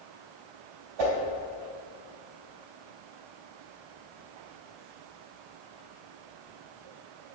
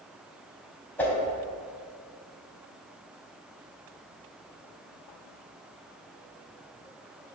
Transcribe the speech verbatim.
(no speech)